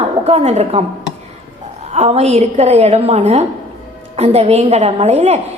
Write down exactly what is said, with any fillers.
உட்கார்ந்துட்டு இருக்கான். அவன் இருக்கிற இடமான அந்த வேங்கட மலையில